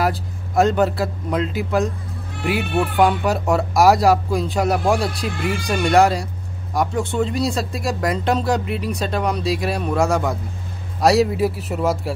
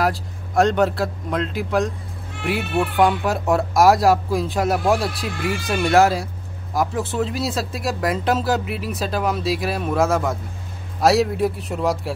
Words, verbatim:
आज अल बरकत multiple breed goat farm पर, और आज आपको इंशाल्लाह बहुत अच्छी ब्रीड से मिला रहे हैं। आप लोग सोच भी नहीं सकते कि बैंटम का ब्रीडिंग सेटअप हम देख रहे हैं मुरादाबाद में। आइए वीडियो की शुरुआत करते हैं।